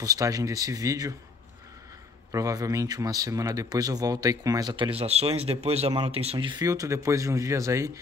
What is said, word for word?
postagem desse vídeo. Provavelmente uma semana depois eu volto aí com mais atualizações, depois da manutenção de filtro, depois de uns dias aí